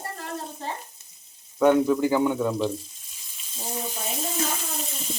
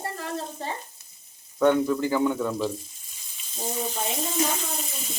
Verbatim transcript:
பாருங்க இப்படி கம்மனுக்குறேன் பாருங்க. ஓ பயங்கரமாக இருக்கு.